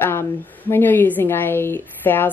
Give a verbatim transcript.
um, when you're using a thousand